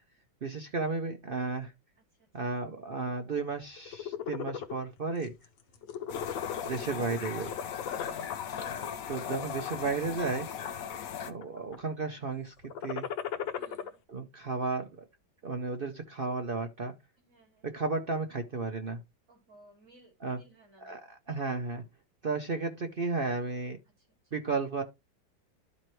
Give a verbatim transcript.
বিশেষ করে আমি আমি আ আচ্ছা, আ আচ্ছা। আ দুই মাস তিন মাস পর পরই দেশের বাইরে যাই। তো যখন দেশের বাইরে যাই, ও ওখানকার সংস্কৃতি হুম। এবং খাবার মানে ওদের যে খাওয়া-দাওয়াটা, হ্যাঁ, হ্যাঁ। ওই খাবারটা আমি খাইতে পারি না। ওহো! মিল আ মিল হয় না দারুন। আ হ্যাঁ, হ্যাঁ। তো সেক্ষেত্রে কি হয় আমি আচ্ছা, আচ্ছা। বিকল্প